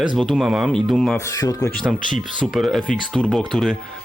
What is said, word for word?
Jest, bo tu mam i tu ma w środku jakiś tam chip Super F X Turbo, który